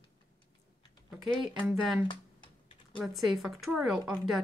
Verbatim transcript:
Okay, and then let's say factorial of that